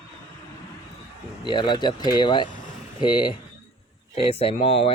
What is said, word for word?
เดี๋ยวเราจะเทไว้เทเทใส่หม้อไว้